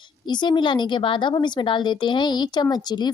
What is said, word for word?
इसे मिलाने के बाद अब हम इसमें डाल देते हैं एक चम्मच चिली